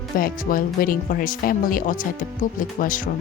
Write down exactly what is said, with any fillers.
bags while waiting for his family outside the public washroom.